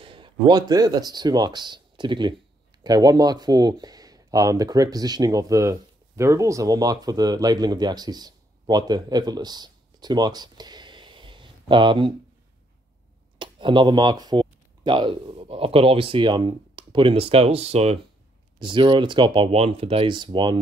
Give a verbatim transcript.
Right there, that's two marks, typically. Okay, one mark for um, the correct positioning of the variables and one mark for the labeling of the axes. Right there, effortless. Two marks. Um, another mark for, uh, I've got to obviously um, put in the scales, so zero, let's go up by one for days one.